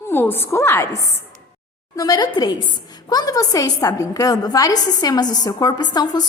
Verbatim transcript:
musculares. Número três. Quando você está brincando, vários sistemas do seu corpo estão funcionando